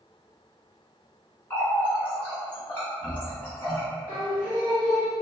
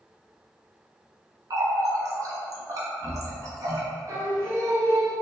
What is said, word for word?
(no speech)